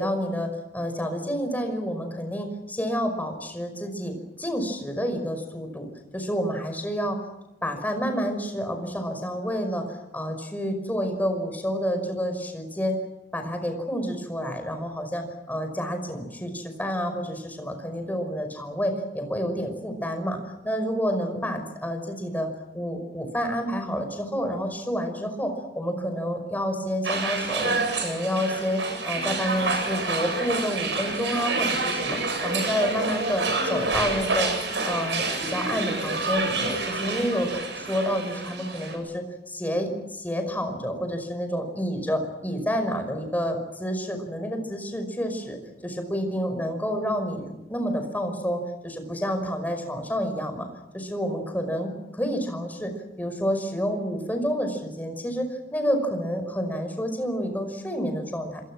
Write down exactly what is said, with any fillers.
到你的呃小的建议在于，我们肯定先要保持自己进食的一个速度，就是我们还是要把饭慢慢吃，而不是好像为了呃去做一个午休的这个时间，把它给控制出来，然后好像呃加紧去吃饭啊，或者是什么，肯定对我们的肠胃也会有点负担嘛。那如果能把呃自己的午午饭安排好了之后，然后吃完之后，我们可能要先先开始，可能要先呃在办公室踱步个五分钟啊，或者是什么，然后再慢慢的走到那个呃比较暗的房间里面，就是因为有说到就是他们可能都是斜斜躺着，或者是那种倚着倚在哪儿的一个姿势，可能那个姿势确实就是不一定能够让你那么的放松，就是不像躺在床上一样嘛。就是我们可能可以尝试，比如说使用五分钟的时间，其实那个可能很难说进入一个睡眠的状态，